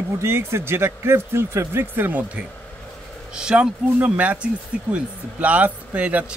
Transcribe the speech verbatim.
boutiques যেটা crepe silk ফেব্রিক্সের মধ্যে সম্পূর্ণ ম্যাচিং সিকোয়েন্স প্লাস পেয়ে যাচ্ছে